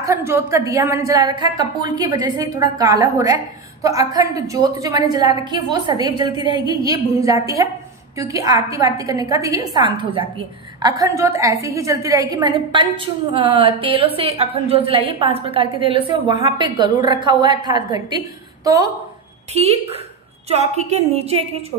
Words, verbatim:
अखंड जोत का दिया मैंने जला रखा है, कपूर की वजह से थोड़ा काला हो रहा है, तो अखंड जोत जो मैंने जला रखी है वो सदैव जलती रहेगी। ये भूल जाती है क्योंकि आरती वारती करने का तो ये शांत हो जाती है। अखंड जोत ऐसी ही जलती रहेगी। मैंने पंच तेलों से अखंड जोत जलाई है, पांच प्रकार के तेलों से। वहां पे गरुड़ रखा हुआ है अर्थात घंटी, तो ठीक चौकी के नीचे एक